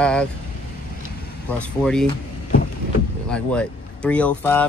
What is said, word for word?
Plus forty, like what, three oh five?